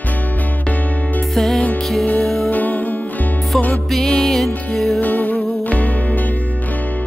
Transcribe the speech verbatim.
Thank you for being you.